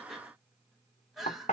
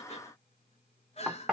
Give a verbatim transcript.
(no speech)